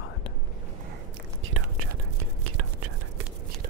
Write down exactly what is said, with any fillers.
Ketogenic, ketogenic, ketogenic.